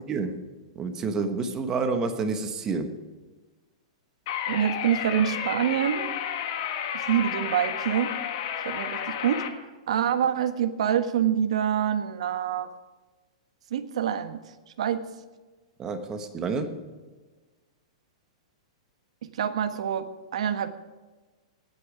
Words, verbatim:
Ziel? Beziehungsweise wo bist du gerade und was ist dein nächstes Ziel? Jetzt bin ich gerade in Spanien. Ich liebe den Vibe hier. Das gefällt mir richtig gut. Aber es geht bald schon wieder nach Switzerland, Schweiz. Ah, krass. Wie lange? Ich glaube mal so eineinhalb